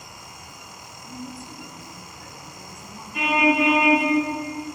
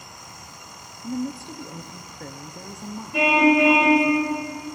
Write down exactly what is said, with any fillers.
In the midst of the open prairie, there was a mock